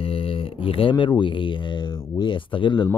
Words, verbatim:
يغامر ويستغل الموقف